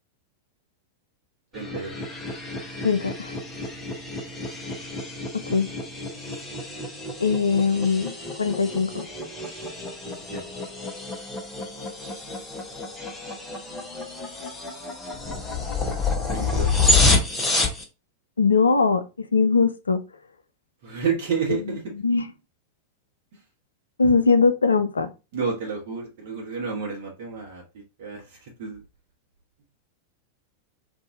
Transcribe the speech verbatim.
treinta. Ok. Eh, cuarenta y cinco. No, es injusto. ¿Por qué? Estás haciendo trampa. No, te lo juro, te lo juro que no, amor, es matemáticas. Que tú...